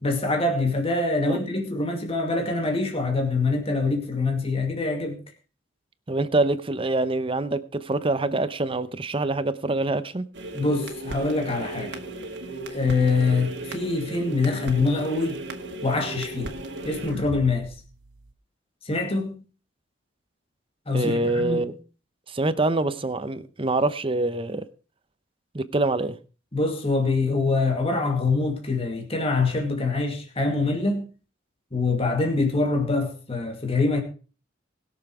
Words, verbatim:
بس عجبني. فده لو انت ليك في الرومانسي بقى، ما بالك انا ماليش وعجبني، امال انت لو ليك في الرومانسي اكيد هيعجبك. طب انت ليك في ال- يعني عندك اتفرجت على حاجة اكشن او ترشح لي حاجة اتفرج عليها اكشن؟ بص هقول لك على حاجه. آه في فيلم دخل دماغي قوي وعشش فيه، اسمه تراب الماس. سمعته او سمعت عنه؟ إيه، سمعت عنه بس ما ما اعرفش إيه، بيتكلم على ايه؟ بص هو بي هو عباره عن غموض كده، بيتكلم عن شاب كان عايش حياه ممله، وبعدين بيتورط بقى في في جريمه